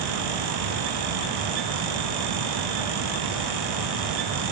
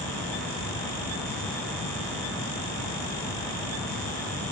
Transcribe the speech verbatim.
(no speech)